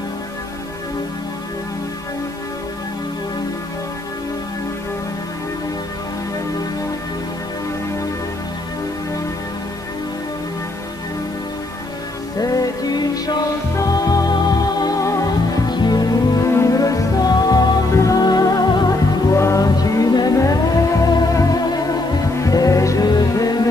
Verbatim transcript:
C'est une chanson qui nous ressemble. Toi tu m'aimais et je t'aimais.